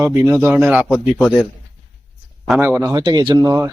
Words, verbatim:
বিভিন্ন ধরনের আপদ বিপদের আনাগোনা হয়ে থাকে। এই জন্য